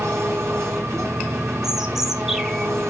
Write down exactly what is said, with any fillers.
(no speech)